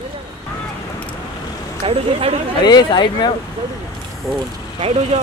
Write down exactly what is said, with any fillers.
अरे साइड में ओ साइड हो जाओ।